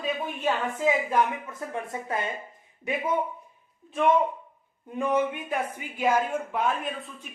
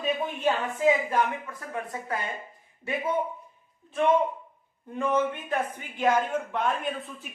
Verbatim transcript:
देखो यहां से एग्जाम में प्रश्न बन सकता है। देखो जो नौवीं दसवीं ग्यारहवीं और बारहवीं अनुसूची